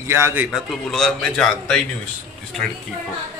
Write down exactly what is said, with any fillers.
ये आ गई ना तो मुझे लगा मैं जानता ही नहीं हूँ इस, इस लड़की को।